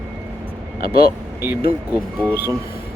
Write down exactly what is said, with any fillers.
അപ്പോൾ ഇതും കുബൂസും